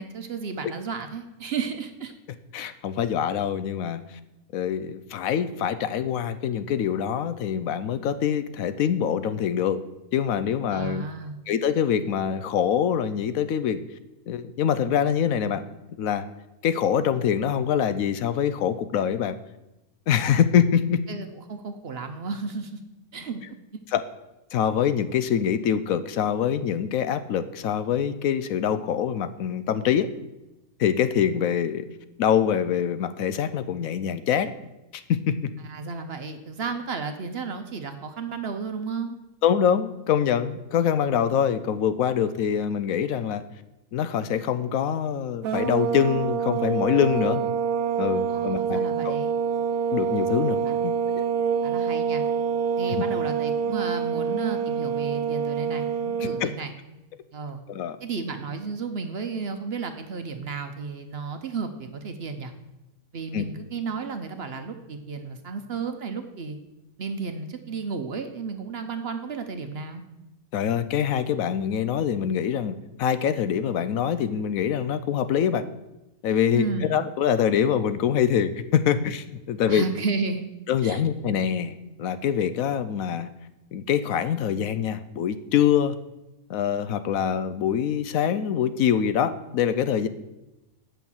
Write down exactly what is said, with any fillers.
Chưa chưa gì bạn đã dọa thế? Hông phải dọa đâu, nhưng mà, ờ, phải phải trải qua cái những cái điều đó thì bạn mới có tí thể tiến bộ trong thiền được. Chứ mà nếu mà À. nghĩ tới cái việc mà khổ rồi nghĩ tới cái việc ơ, nhưng mà thực ra nó như thế này nè bạn, là cái khổ ở trong thiền nó hông có là gì so với khổ cuộc đời á bạn. À, thế là cũng không không khổ lắm, đúng không? So so với những cái suy nghĩ tiêu cực, so với những cái áp lực, so với cái sự đau khổ về mặt, ừm, tâm trí á, thì cái thiền về đau về về về mặt thể xác nó còn nhẹ nhàng chát. À, ra là vậy. Thực ra với cả là thiền chắc là nó chỉ là khó khăn ban đầu thôi, đúng không? Đúng, đúng, công nhận, khó khăn ban đầu thôi, còn vượt qua được thì, ờ, mình nghĩ rằng là nó kh sẽ không có phải đau chân, không phải mỏi lưng nữa. Ừ, và Ồ, ra là vậy. được nhiều thứ nữa. Khá Ừm, là vậy. khá là hay nha. Nghe bắt đầu là thấy cũng, a, muốn, ơ, tìm hiểu về thiền rồi đây này, muốn thử đây này. Ờ, thế Ờ. thì bạn nói gi giúp mình với, ơ, không biết là cái thời điểm nào thì nó thích hợp để có thể thiền nhỉ? Vì mình cứ Ừm. nghe nói là người ta bảo là lúc thì thiền vào sáng sớm này, lúc thì nên thiền trước khi đi ngủ ấy, nên mình cũng đang băn khoăn không biết là thời điểm nào? Trời ơi, cái hai cái bạn mình nghe nói thì mình nghĩ rằng hai cái thời điểm mà bạn nói thì mình nghĩ rằng nó cũng hợp lý á bạn. Tại vì cái Ừm. đó cũng là thời điểm mà mình cũng hay thiền. Tại vì Ô kê. đơn giản như thế này nè, là cái việc á mà, ừm, cái khoảng thời gian nha, buổi trưa, ờ, hoặc là buổi sáng, buổi chiều gì đó, đây là cái thời gian